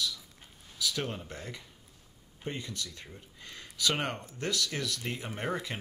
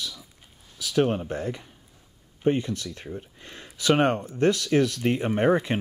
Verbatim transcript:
still in a bag, but you can see through it. So now, this is the American